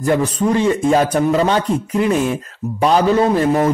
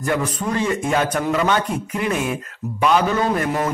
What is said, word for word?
जब सूर्य या चंद्रमा की किरणें बादलों में मौजूद